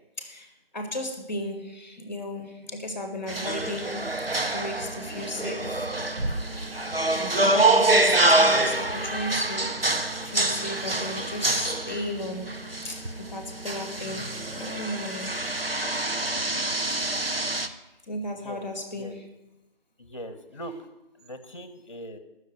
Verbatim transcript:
I've just been, you know, I guess I've been avoiding ways to feel safe. Um, the home technology. I'm trying to feel safe, but then just staying on a particular thing. I don't know. I think that's how it Yes, has been. yes. Look, the thing is.